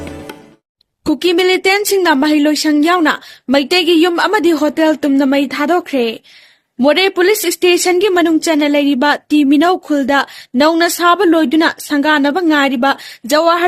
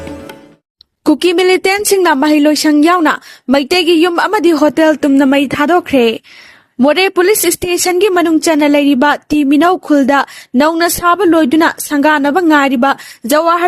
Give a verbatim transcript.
Kuki militant sing na mahilo siyang yauna, may tegi yum amadi hotel tum na may thadokre. More police station gi manung chana layriba ti Minaw Khulda nauna saba loiduna sangana ba ngariba Jawahar